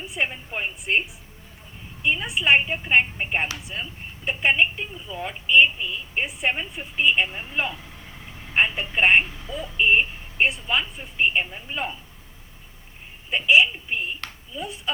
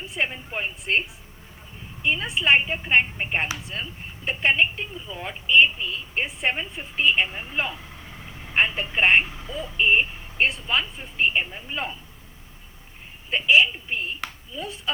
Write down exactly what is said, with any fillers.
seven point six. In a slider crank mechanism, the connecting rod A P is seven hundred fifty millimeters long and the crank O A is one hundred fifty millimeters long. The end B moves